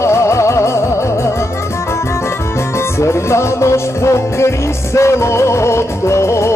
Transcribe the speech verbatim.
Crna noć pokri selo to.